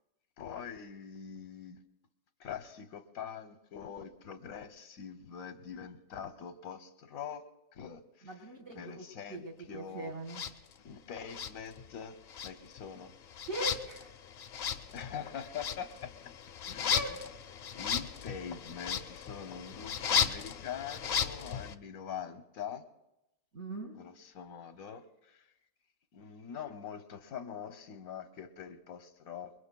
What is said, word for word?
Poi il classico punk o il progressive è diventato post-rock, Ma dimmi dei per gruppi che ti esempio piacevano. i Pavement, sai chi sono? Chi? I Pavement sono un gruppo americano anni novanta, Mm? grosso modo, non molto famosi, ma che per il post-rock